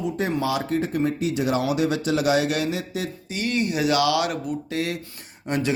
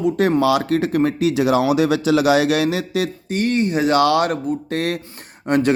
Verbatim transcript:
ਬੂਟੇ market committee Jagraon ਦੇ ਵਿੱਚ ਲਗਾਏ ਗਏ ਨੇ ਤੇ तीह हज़ार ਬੂਟੇ